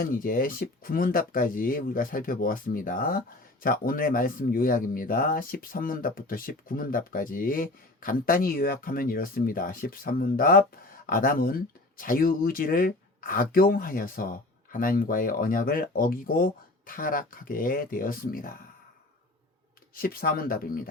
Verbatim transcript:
이제 십구 문답까지 우리가 살펴보았습니다. 자, 오늘의 말씀 요약입니다. 십삼 문답부터 십구 문답까지 간단히 요약하면 이렇습니다. 십삼 문답, 아담은 자유의지를 악용하여서 하나님과의 언약을 어기고 타락하게 되었습니다. 십사 문답입니다.